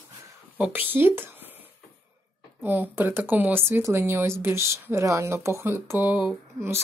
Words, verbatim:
обхід. О, при такому освітленні ось більш реально по, по